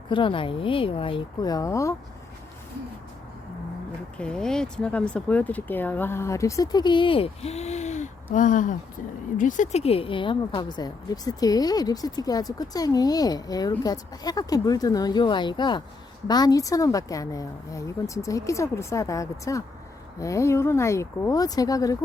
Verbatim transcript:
그런 아이, 이 아이 있고요. 음, 이렇게 지나가면서 보여드릴게요. 와, 립스틱이, 와, 립스틱이, 예, 한번 봐보세요. 립스틱, 립스틱이 아주 끝쟁이, 예, 이렇게 아주 빨갛게 물드는 이 아이가 만 이천 원 밖에 안 해요. 예, 이건 진짜 획기적으로 싸다, 그쵸? 예, 요런 아이 있고, 제가 그리고